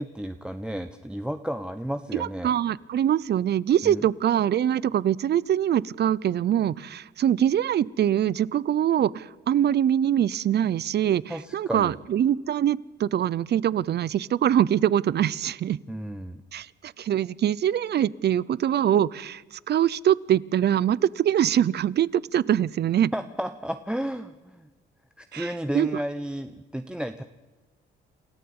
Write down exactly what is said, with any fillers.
っていうかね、ちょっと違和感あります違和よね。感ありますよね。疑似とうん。か恋愛とか別々には使うけども、その疑似愛っていう熟語をあんまり耳にしないし、なんか確かに。インターネットとかでも聞いたことないし、人からも聞いたことないし。うん。だけど、疑似恋愛っていう言葉を使う人って言ったら、また次の瞬間ピンときちゃったんですよね。普通に恋なんか愛できない